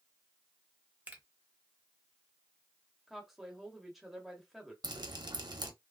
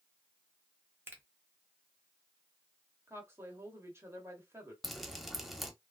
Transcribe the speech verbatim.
Cocks lay hold of each other by the feathers.